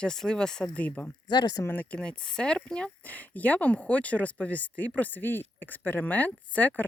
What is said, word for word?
Щаслива садиба. Зараз у мене кінець серпня. Я вам хочу розповісти про свій експеримент. Це